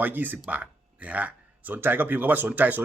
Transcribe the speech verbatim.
ร้อยยี่สิบบาทนะฮะสนใจก็พิมพ์คำว่าสนใจ